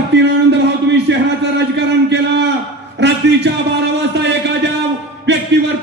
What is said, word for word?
आनंद भाव तुम्ही शहराचं राजकारण केलं. रात्रीच्या बारा वाजता एखाद्या व्यक्तीवर